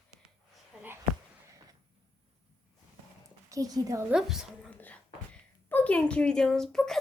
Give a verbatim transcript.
Şöyle. Keki de alıp sonlandıralım. Bugünkü videomuz bu kadar.